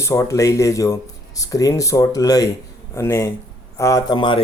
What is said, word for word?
Shot લઈ લેજો. Screenshot લઈ અને આ તમારે